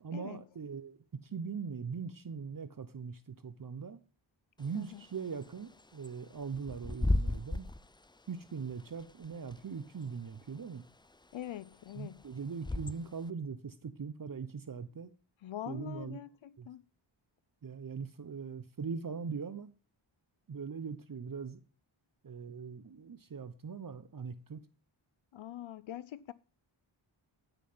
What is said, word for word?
Ama Evet. e, iki bin mi, bin kişi mi ne katılmıştı toplamda? Hı yüz hı. kişiye yakın e, aldılar o ürünlerden. üç bin ile çarp ne yapıyor? üç yüz bin yapıyor değil mi? Evet, Bir evet. gecede üç yüz bin kaldırdı. Fıstık gibi para iki saatte. Dedim Vallahi vallahi. gerçekten. Ya, yani f- e, free falan diyor ama böyle götürüyor. Biraz e, şey yaptım ama anekdot. Aa, gerçekten